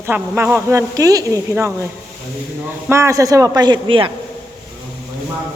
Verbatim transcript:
ทำมาหอดเงินกี้นี่พี่น้องเลยมาเชื่อว่าไปเห็ดเวียก